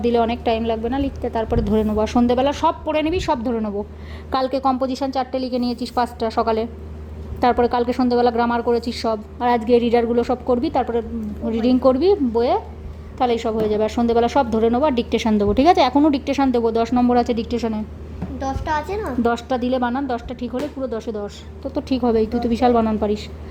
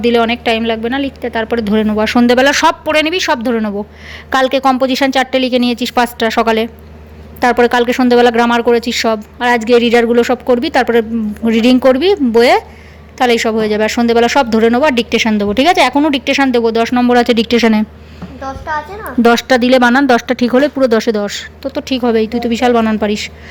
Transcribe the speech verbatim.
দিলে অনেক টাইম লাগবে না লিখতে, তারপরে ধরে নেবো। আর সন্ধ্যেবেলা সব পড়ে নিবি, সব ধরে নেবো। কালকে কম্পোজিশন চারটে লিখে নিয়েছিস পাঁচটা সকালে, তারপরে কালকে সন্ধ্যেবেলা গ্রামার করেছিস সব, আর আজকে রিডারগুলো সব করবি, তারপরে রিডিং করবি বইয়ে, তাহলেই সব হয়ে যাবে। আর সন্ধ্যেবেলা সব ধরে নেবো আর ডিকটেশন দেবো, ঠিক আছে? এখনও ডিকটেশন দেবো, দশ নম্বর আছে ডিকটেশনে। দশটা আছে না? দশটা দিলে বানান, দশটা ঠিক হলে পুরো দশে দশ। তো তো ঠিক হবেই, তুই তো বিশাল বানান পারিস।